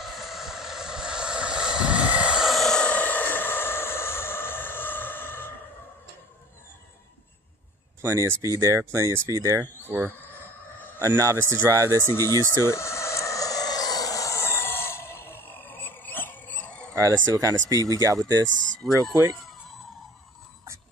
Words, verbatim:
Plenty of speed there, plenty of speed there for a novice to drive this and get used to it. All right, let's see what kind of speed we got with this real quick.